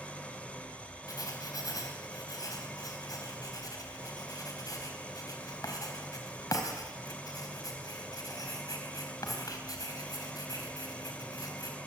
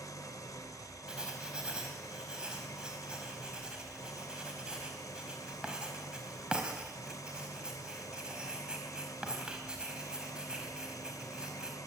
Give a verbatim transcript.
(no speech)